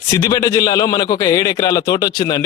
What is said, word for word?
సిద్దిపేట జిల్లాలో మనకు ఒక ఏడు ఎకరాల తోట వచ్చిందండి.